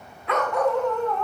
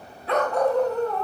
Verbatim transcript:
(no speech)